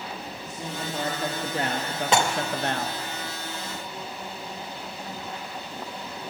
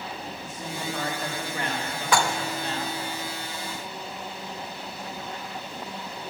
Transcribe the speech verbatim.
Selamat berjalan, berjalan.